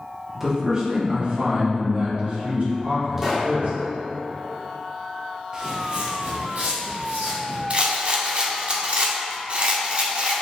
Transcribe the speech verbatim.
The first thing I find in that diffused pocket is this.